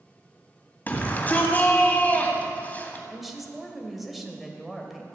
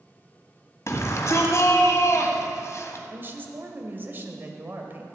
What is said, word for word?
Come on! I mean, she's more of a musician than you are a painter.